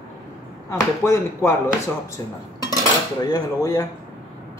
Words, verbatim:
Aunque pueden licuarlo, eso es opcional, ¿verdad? Pero yo se lo voy a